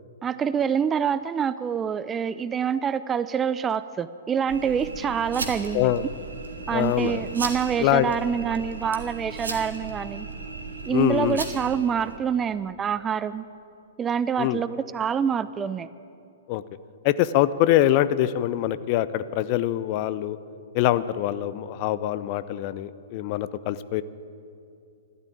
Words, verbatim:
అక్కడికి వెళ్ళిన తర్వాత నాకు ఆహ్, ఇదేమంటారు కల్చరల్ షాక్స్ ఇలాంటివి చాలా ఆ! తగిలినియి. అంటే అవును. మన ఇలాగ వేషధారణ గాని, వాళ్ళ వేషధారణ గాని, హ్మ్. ఇందులో హ్మ్. గూడా చాలా మార్పులున్నాయన్నమాట. ఆహారం ఇలాంటి హ్మ్. వాటిల్లో కూడా చాలా మార్పులున్నాయి. ఓకే. అయితే సౌత్ కొరియా ఎలాంటి దేశమండి? మనకి అక్కడి ప్రజలు, వాళ్ళు ఎలా ఉంటారు? వాళ్ళ హావభావాలు, మాటలు గాని, ఈ మనతో కలిసిపోయి